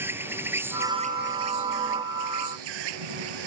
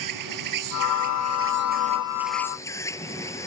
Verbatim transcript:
(no speech)